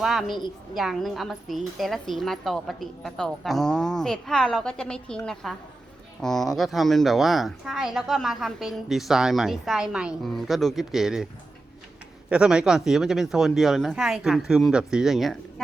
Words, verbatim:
ว่ามีอีกอย่างหนึ่งเอามาสีแต่ละสีมาต่อปฏิปต่อกันเศษผ้าเราก็จะไม่ทิ้งนะคะอ๋อก็ทำเป็นแบบว่าใช่แล้วก็มาทำเป็นดีไซน์ใหม่ดีไซน์ใหม่อืมก็ดูกิ๊บเก๋ดีแต่สมัยก่อนสีมันจะเป็นโซนเดียวเลยนะใช่ค่ะทึมๆแบบสีอย่างเงี้ย